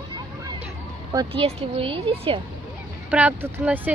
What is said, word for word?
Вот если вы видите, правда, тут у нас сегодня